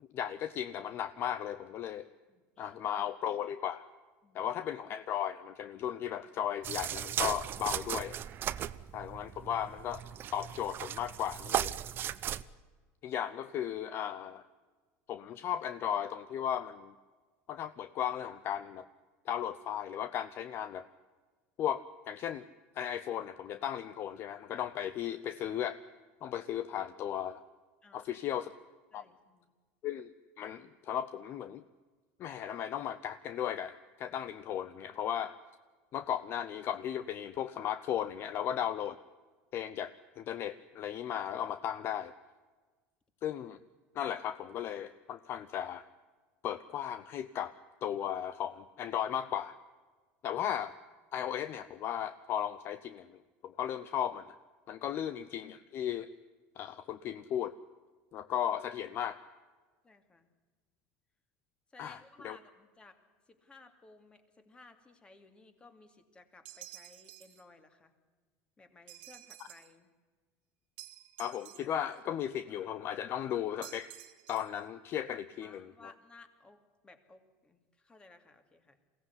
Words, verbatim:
ใหญ่ก็จริงแต่มันหนักมากเลยผมก็เลยอ่ะมาเอาโปรดีกว่าแต่ว่าถ้าเป็นของ Android มันจะมีรุ่นที่แบบจอยใหญ่แล้วมันก็เบาด้วยแต่ตรงนั้นผมว่ามันก็ตอบโจทย์ผมมากกว่าอีกอย่างก็คืออ่าผมชอบ Android ตรงที่ว่ามันค่อนข้างเปิดกว้างเรื่องของการแบบดาวน์โหลดไฟล์หรือว่าการใช้งานแบบพวกอย่างเช่นใน iPhone เนี่ยผมจะตั้งริงโทนใช่ไหมมันก็ต้องไปที่ไปซื้ออ่ะต้องไปซื้อผ่านตัว Official ซึ่งมันสำหรับผมเหมือนแหมทำไมต้องมากักกันด้วยกันแค่ตั้งริงโทนอย่างเงี้ยเพราะว่าเมื่อก่อนหน้านี้ก่อนที่จะเป็นพวกสมาร์ทโฟนอย่างเงี้ยเราก็ดาวน์โหลดเพลงจากอินเทอร์เน็ตอะไรนี้มาแล้วเอามาตั้งได้ซึ่งนั่นแหละครับผมก็เลยค่อนข้างจะเปิดกว้างให้กับตัวของ Android มากกว่าแต่ว่า iOS เนี่ยผมว่าพอลองใช้จริงเนี่ยผมก็เริ่มชอบมันมันก็ลื่นจริงๆอย่างที่คุณพิมพ์พูดแล้วก็เสถียรมากใช่ค่ะแสดงว่าหลังจากสิบห้า Pro สิบห้าที่ใช้อยู่นี่ก็มีสิทธิ์จะกลับไปใช้ Android เหรอคะแบบหมายถึงเครื่องถัดไปครับผมคิดว่าก็มีสิทธิ์อยู่ครับผมอาจจะต้องดูสเปคตอนนั้นเทียบกันอีกทีหนึ่งว่าหน้าอกแบบอกเข้าใจแล้วค่ะโอเคค่ะ